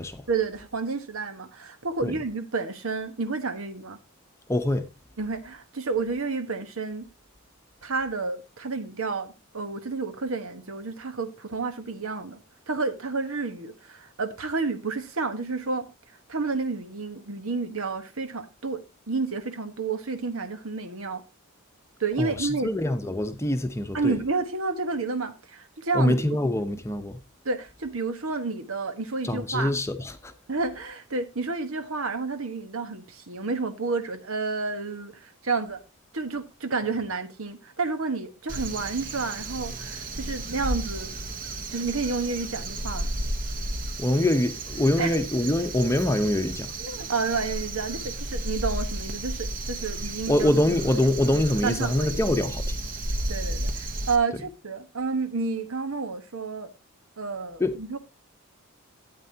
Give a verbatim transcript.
的时候。对对对，黄金时代嘛，包括粤对，语本身，你会讲粤语吗？我会。你会，就是我觉得粤语本身，它的它的语调，呃，我真的有个科学研究，就是它和普通话是不一样的，它和它和日语，呃，它和语不是像，就是说他们的那个语音语音语调是非常多，音节非常多，所以听起来就很美妙。对，因为哦，是因为这个样子的，我是第一次听说。啊，你对的，没有听到这个理论吗？是这我样的，没听到过，我没听到过。对，就比如说你的，你说一句长知话，识了。对，你说一句话，然后它的语语调很平，没什么波折，呃，这样子就就就感觉很难听。但如果你就很婉转，然后就是那样子，就是你可以用粤语讲一句话，我用粤语，我用粤语，我用我没办法用粤语讲。啊，用粤语讲，就是就是你懂我什么意思？就是就是语音比较我我懂你，我懂我懂你什么意思，它那个调调好听。对对对，呃，确对，实，嗯，你刚刚问我说，呃，就你说